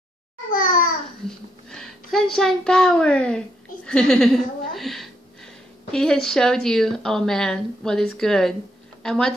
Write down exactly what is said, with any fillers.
Sunshine power. He has showed you, oh man, what is good and what